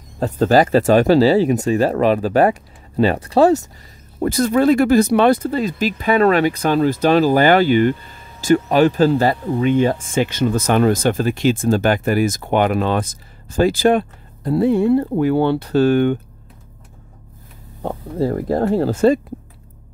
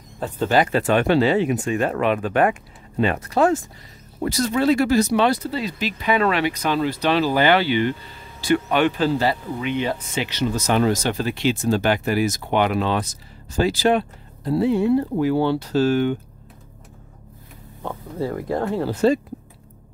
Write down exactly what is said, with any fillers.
That's the back, that's open now. You can see that right at the back. Now it's closed, which is really good because most of these big panoramic sunroofs don't allow you to open that rear section of the sunroof. So for the kids in the back, that is quite a nice feature. And then we want to, oh, there we go, hang on a sec.